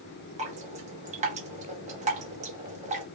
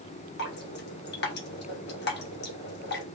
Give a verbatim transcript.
(no speech)